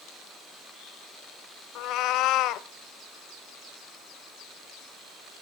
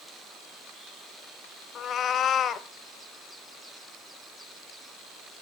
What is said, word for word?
(no speech)